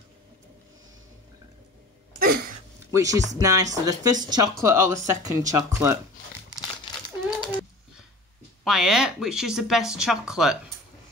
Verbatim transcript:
Which is nicer, the first chocolate or the second chocolate? Wyatt, which is the best chocolate?